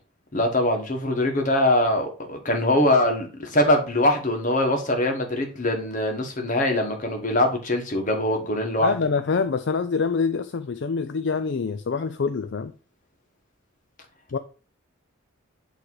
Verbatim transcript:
لا طبعا، شوف رودريجو ده كان هو سبب لوحده ان هو يوصل ريال مدريد لنصف النهائي لما كانوا بيلعبوا تشيلسي، وجاب هو الجولين لا ما لوحده. انا فاهم، بس انا قصدي ريال مدريد دي اصلا في الشامبيونز ليج يعني صباح الفل، فاهم؟